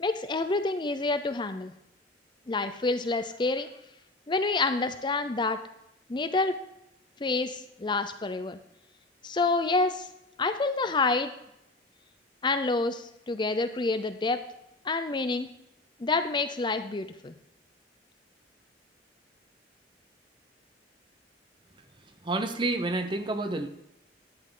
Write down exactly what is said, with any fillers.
makes everything easier to handle. Life feels less scary when we understand that neither phase lasts forever. So, yes, I feel the height and lows together create the depth and meaning that makes life beautiful. Honestly, when I think about the